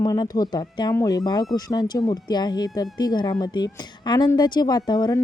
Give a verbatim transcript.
मनात होता. त्यामुळे बाळकृष्णांची मूर्ती आहे तर ती घरामध्ये आनंदाचे वातावरण